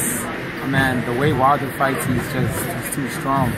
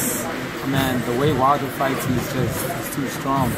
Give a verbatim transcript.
Oh, man, the way Wilder fights, he's just he's too strong.